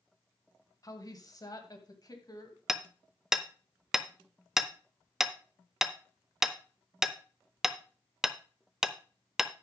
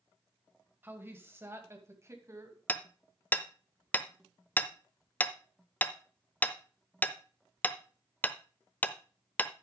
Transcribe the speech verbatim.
how he sat at the kicker.